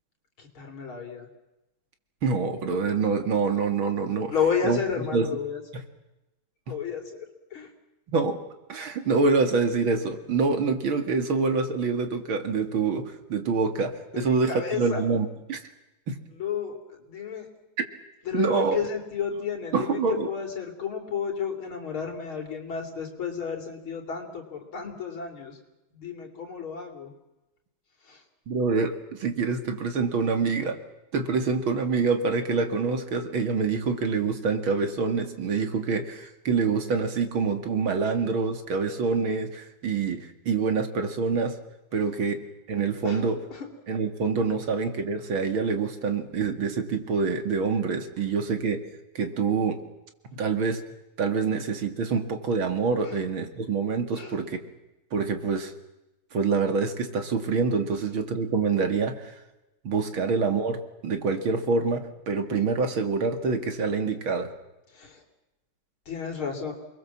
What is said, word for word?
quitarme la vida. No, brother, no, no, no, no, no, no. Lo voy a No, hacer, hermano, lo voy a hacer. Lo voy a hacer. no, no vuelvas a decir eso. No, no quiero que eso vuelva a salir de tu, ca- de tu, de tu boca. De Eso mi déjatelo en la cabeza. mente. No, dime, de nuevo, ¿qué No, sentido tiene? Dime qué no. puedo hacer. ¿Cómo puedo yo enamorarme de alguien más después de haber sentido tanto por tantos años? Dime, ¿cómo lo hago? Brother, si quieres te presento a una amiga. Te presento a una amiga para que la conozcas. Ella me dijo que le gustan cabezones. Me dijo que, que le gustan así como tú, malandros, cabezones y, y buenas personas, pero que en el fondo, en el fondo no saben quererse. A ella le gustan de, de ese tipo de, de hombres. Y yo sé que, que tú tal vez, tal vez necesites un poco de amor en estos momentos porque, porque pues pues la verdad es que estás sufriendo, entonces yo te recomendaría buscar el amor de cualquier forma, pero primero asegurarte de que sea la indicada. Tienes razón.